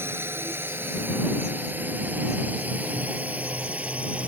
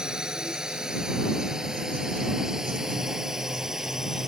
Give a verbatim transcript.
(no speech)